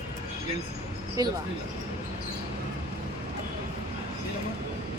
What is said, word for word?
ಇಲ್ವಾ?